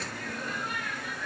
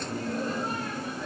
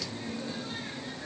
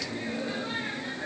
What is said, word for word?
(no speech)